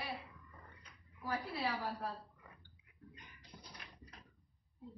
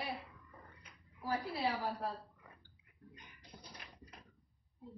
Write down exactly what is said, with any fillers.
Eh, kung sino yung avantage?